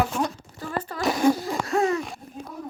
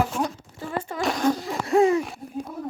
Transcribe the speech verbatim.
Tu wystawiasz.